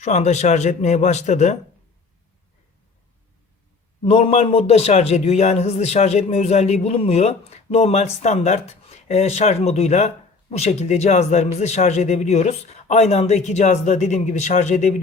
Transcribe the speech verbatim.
Şu anda şarj etmeye başladı. Normal modda şarj ediyor. Yani hızlı şarj etme özelliği bulunmuyor. Normal standart e, şarj moduyla bu şekilde cihazlarımızı şarj edebiliyoruz. Aynı anda iki cihazı da dediğim gibi şarj edebiliyoruz.